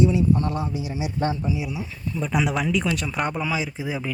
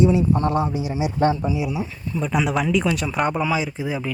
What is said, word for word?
Evening பண்ணலாம் அப்படிங்கிற மாதிரி பிளான் பண்ணியிருந்தோம். பட் அந்த வண்டி கொஞ்சம் ப்ராப்ளமாக இருக்குது அப்படின்னு